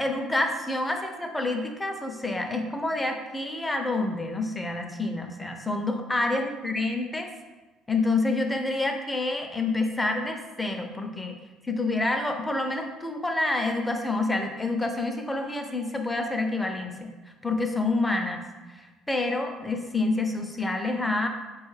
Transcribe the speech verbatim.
Educación a ciencias políticas, o sea, es como de aquí a dónde, no sé, a la China, o sea, son dos áreas diferentes, entonces yo tendría que empezar de cero, porque si tuviera algo, por lo menos tú con la educación, o sea, la educación y psicología sí se puede hacer equivalencia, porque son humanas, pero de ciencias sociales a